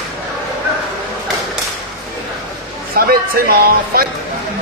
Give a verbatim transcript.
三倍，吹毛，fight。